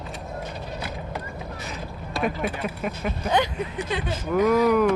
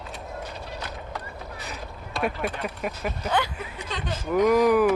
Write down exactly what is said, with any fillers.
Ooh.